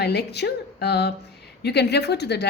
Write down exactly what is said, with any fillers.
my lecture. Uh, you can refer to the